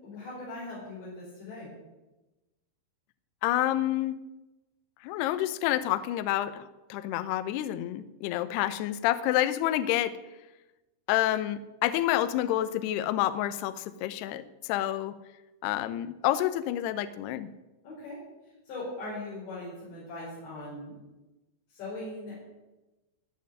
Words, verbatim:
How can I help you with this today? Um, I don't know, just kinda talking about talking about hobbies and, you know, passion stuff 'cause I just wanna get um, I think my ultimate goal is to be a lot more self-sufficient. So, um, all sorts of things I'd like to learn. Okay. So are you wanting some advice on sewing?